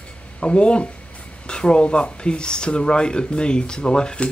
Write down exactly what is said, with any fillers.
I won't throw that piece to the right of me, to the left of